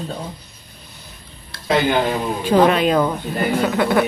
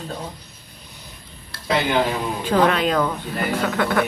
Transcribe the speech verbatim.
Chora yo.